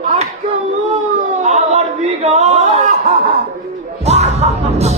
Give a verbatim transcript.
আবার বিঘা